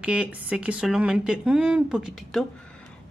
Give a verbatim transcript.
que sé que solamente un poquitito